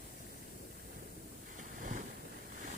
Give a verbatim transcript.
(no speech)